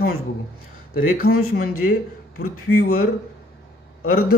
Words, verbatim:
रेखांश बघू. तर रेखांश म्हणजे पृथ्वीवर अर्ध